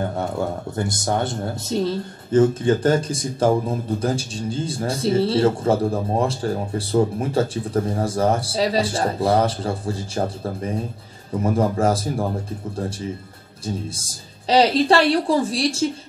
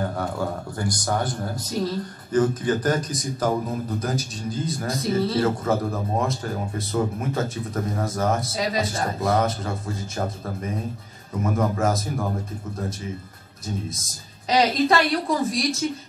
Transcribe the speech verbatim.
a, a vernissage, né? Sim. Eu queria até aqui citar o nome do Dante Diniz, né? Sim. Ele é o curador da mostra, é uma pessoa muito ativa também nas artes. É verdade. Artista plástico, já foi de teatro também. Eu mando um abraço enorme aqui pro Dante Diniz. É, e tá aí o convite